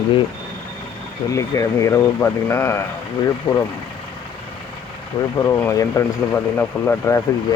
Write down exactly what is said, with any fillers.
இது வெள்ளிக்கிழமை இரவு பார்த்திங்கன்னா விழுப்புரம் விழுப்புரம் என்ட்ரன்ஸில் பார்த்திங்கன்னா ஃபுல்லாக டிராஃபிக்